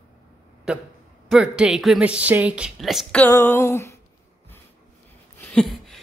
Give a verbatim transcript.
The birthday Grimace shake, let's go!